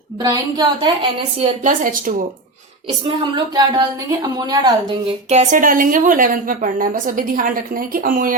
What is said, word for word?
Bryan क्या होता है? N A C L plus H two O. इसमें हम लोग क्या डाल देंगे? अमोनिया डाल देंगे। कैसे डालेंगे वो इलेवेंथ में पढ़ना है, बस अभी ध्यान रखना है कि अमोनिया